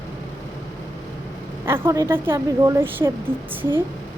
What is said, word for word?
এখন এটাকে আমি রোলের শেপ দিচ্ছি।